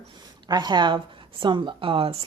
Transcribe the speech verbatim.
I have some uh,